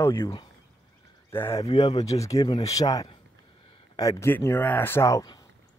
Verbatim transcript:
tell you that have you ever just given a shot at getting your ass out